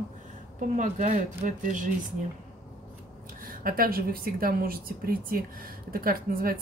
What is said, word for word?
помогают в этой жизни. А также вы всегда можете прийти, эта карта называется